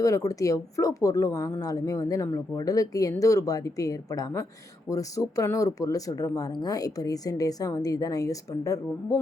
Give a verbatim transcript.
விலை கொடுத்து எவ்வளோ பொருள் வாங்கினாலுமே வந்து நம்மளுக்கு உடலுக்கு எந்த ஒரு பாதிப்பும் ஏற்படாமல் ஒரு சூப்பரான ஒரு பொருள் சொல்கிறேன் பாருங்கள். இப்போ ரீசெண்ட் டேஸாக வந்து இதான் நான் யூஸ் பண்ணுறேன். ரொம்ப